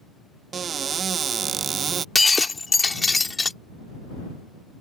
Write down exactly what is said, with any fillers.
(no speech)